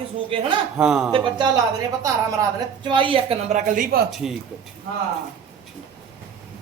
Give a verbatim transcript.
ਸੂ ਕੇ ਹਨਾ ਹਾਂ ਤੇ ਬੱਚਾ ਲਾ ਦੇਣੇ ਆਪਾਂ ਧਾਰਾ ਮਰਾ ਦੇਣੇ ਚਵਾਈ ਇੱਕ ਨੰਬਰ ਆ ਕੁਲਦੀਪ ਠੀਕ ਹੈ ਹਾਂ